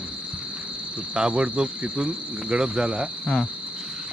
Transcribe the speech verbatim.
तो ताबडतोब तिथून गडप झाला.